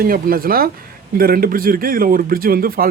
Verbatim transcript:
அப்படின்னாச்சுன்னா இந்த ரெண்டு பிரிட்ஜ் இருக்குது. இதில் ஒரு பிரிட்ஜ் வந்து ஃபால்ட்